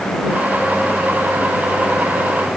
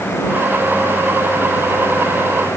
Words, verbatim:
(no speech)